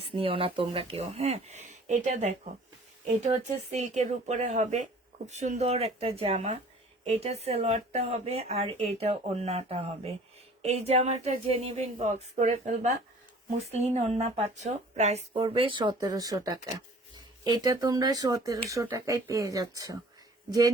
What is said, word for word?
নিও না তোমরা কেউ। হ্যাঁ, এটা দেখো, এটা হচ্ছে সিল্কের উপরে হবে, খুব সুন্দর একটা জামা। এটা সালোয়ারটা হবে আর এটা ওড়নাটা হবে। এই জামাটা যে নিবে বক্স করে ফেলবা। মুসলিন ওড়না পাচ্ছ, প্রাইস পড়বে সতেরোশো টাকা। এটা তোমরা সতেরোশো টাকায় পেয়ে যাচ্ছ। যে